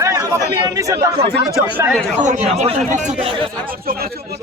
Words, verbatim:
আমাকে নিয়ে নিছেন